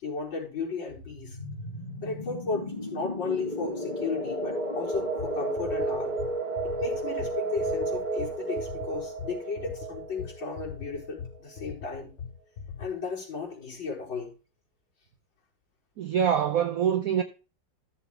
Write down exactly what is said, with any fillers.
They wanted beauty and peace. Brentford was not only for security but also for comfort and art. It makes me respect their sense of aesthetics because they created something strong and beautiful at the same time. And that is not easy at all. Yeah, one more thing